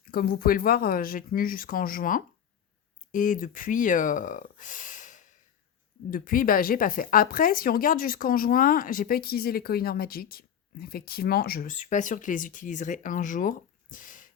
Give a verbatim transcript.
Comme vous pouvez le voir, euh, j'ai tenu jusqu'en juin. Et depuis, euh, depuis bah, j'ai pas fait. Après, si on regarde jusqu'en juin, j'ai pas utilisé les Kohinoor Magic. Effectivement, je ne suis pas sûre que je les utiliserai un jour.